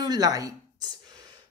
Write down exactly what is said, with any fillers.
late.